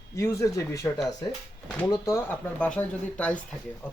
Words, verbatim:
ইউজের যে বিষয়টা আছে, মূলত আপনার বাসায় যদি টাইলস থাকে